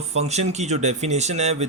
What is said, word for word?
function की जो definition है विद